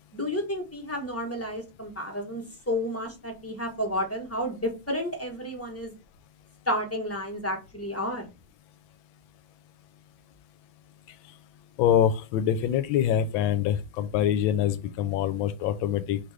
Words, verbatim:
Do you think we have normalized comparison so much that we have forgotten how different everyone is starting lines actually are? Oh, we definitely have, and comparison has become almost automatic.